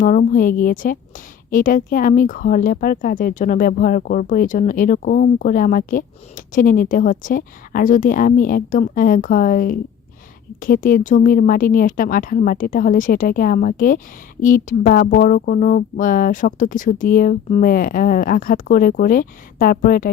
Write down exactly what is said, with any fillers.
নরম হয়ে গিয়েছে। এটাকে আমি ঘর লেপার কাজের জন্য ব্যবহার করব, এই জন্য এরকম করে আমাকে চেনে নিতে হচ্ছে। আর যদি আমি একদম ক্ষেতের জমির মাটি নিয়ে আসতাম, আঠাল মাটি, তাহলে সেটাকে আমাকে ইট বা বড় কোনো শক্ত কিছু দিয়ে আঘাত করে করে তারপর এটা